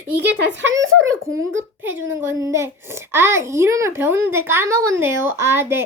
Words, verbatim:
이게 다 산소를 공급해주는 건데, 아, 이름을 배웠는데 까먹었네요. 아, 네.